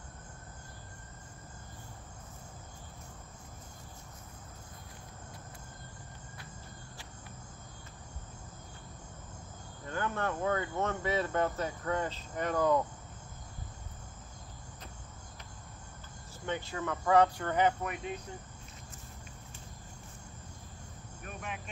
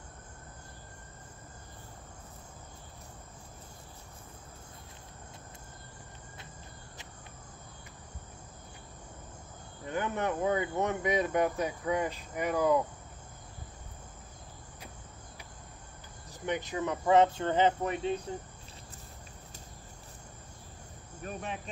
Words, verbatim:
And I'm not worried one bit about that crash at all. Just make sure my props are halfway decent. Go back